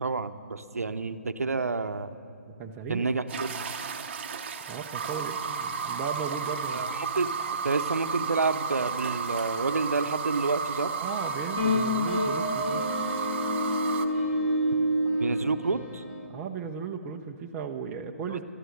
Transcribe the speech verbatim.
طبعا، بس يعني انت كده وكان كان سريع. ناجح جدا. اه كان قوي. ده موجود برضه. ممكن انت لسه ممكن تلعب بالراجل ده لحد دلوقتي صح؟ اه بينزل بينزلوا له كروت في الفيفا. بينزلوه كروت. اه بينزلوا له كروت في الفيفا وكل